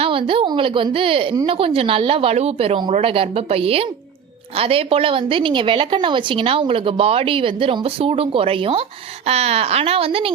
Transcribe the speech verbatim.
வந்து உங்களுக்கு வந்து இன்னும் கொஞ்சம் நல்லா வலுவு பெறும் உங்களோட கர்ப்பப்பை. அதே போல் வந்து நீங்கள் விளக்கெண்ணெய் வச்சிங்கன்னா உங்களுக்கு பாடி வந்து ரொம்ப சூடும் குறையும். ஆனால் வந்து நீங்கள்